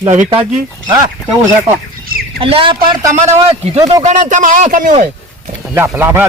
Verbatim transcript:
લવિકાજી હા કેવું છે કો એટલે પણ તમારે હવે કીધું તો કણે તમે આયા તમે હોય એટલે પેલા